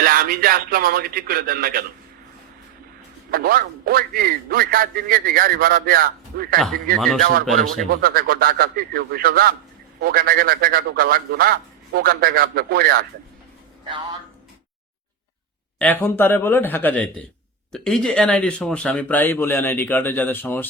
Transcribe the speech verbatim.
তাহলে আমি যে আসলাম আমাকে ঠিক করে দেন না কেন? কইছি দুই সাত দিন গেছি গাড়ি ভাড়া দেয়া, দুই সাত দিন গেছি, যাওয়ার পরে উনি বলতেছে ঢাকা সিসি অফিসে যান, ওখানে গেলে টাকা টুকা লাগতো না, ওখান থেকে আপনি কইরে আসেন। এখন তারে বলে ঢাকা যাইতে। তো এই যে এনআইডির সমস্যা, আমি প্রায়ই বলি এনআইডি কার্ডে যাদের সমস্যা